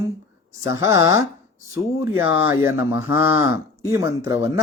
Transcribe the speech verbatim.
ಸಹ ಸೂರ್ಯಾಯ ನಮಃ ಈ ಮಂತ್ರವನ್ನು